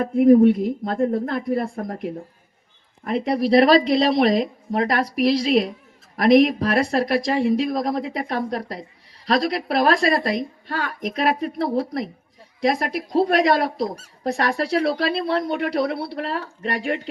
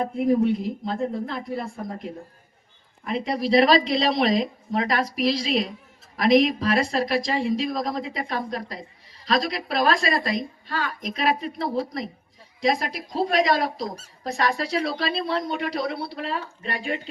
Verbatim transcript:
मी मुलगी माझं लग्न आठवीला असताना केलं आणि त्या विदर्भात गेल्यामुळे मला आज पीएचडी आहे आणि भारत सरकारच्या हिंदी विभागामध्ये त्या काम करतायत. हा जो काही प्रवास आहे ना ताई, हा एका रात्रीतनं होत नाही, त्यासाठी खूप वेळ द्यावा लागतो. पण सासरच्या लोकांनी मन मोठं ठेवलं म्हणून तुम्हाला ग्रॅज्युएट